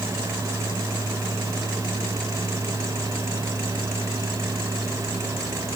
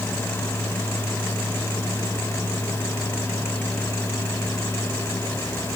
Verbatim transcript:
(no speech)